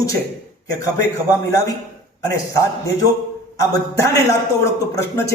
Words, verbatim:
છે કે ખભે ખભા મિલાવી અને સાથ દેજો. આ બધાને લાગતો વળગતો પ્રશ્ન છે.